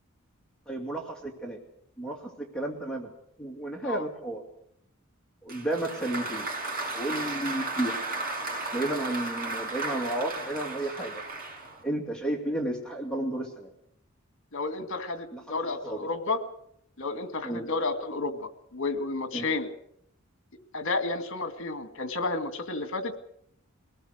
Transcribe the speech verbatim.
طيب ملخص للكلام، ملخص للكلام تماما و- ونهايه اه. للحوار. قدامك ثانيتين، قول لي فيها، بعيدا عن بعيدا عن العواطف، بعيدا عن اي حاجه، انت شايف مين اللي يستحق البالون دور السنه دي لو الانتر خدت لحد دوري ابطال الاصابع؟ اوروبا لو الانتر خدت مم. دوري ابطال اوروبا وال- مم. والماتشين اداء يان سومر فيهم كان شبه الماتشات اللي فاتت،